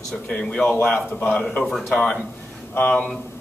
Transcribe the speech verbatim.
It's okay, and we all laughed about it over time. Um,